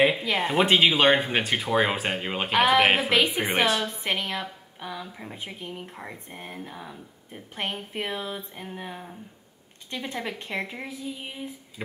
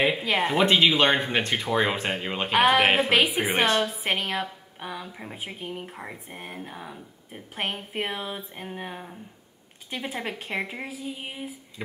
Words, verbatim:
Yeah. So what did you learn from the tutorials that you were looking at today? Uh, the for basics of setting up um, pretty much your gaming cards and um, the playing fields and the different type of characters you use.